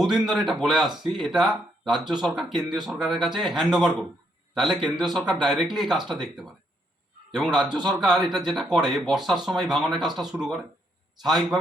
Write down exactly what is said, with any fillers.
বহুদিন ধরে এটা বলে আসছি, এটা রাজ্য সরকার কেন্দ্রীয় সরকারের কাছে হ্যান্ড ওভার করুক, তাহলে কেন্দ্রীয় সরকার ডাইরেক্টলি এই কাজটা দেখতে পারে। এবং রাজ্য সরকার এটা যেটা করে, বর্ষার সময় ভাঙনের কাজটা শুরু করে, স্বাভাবিকভাবে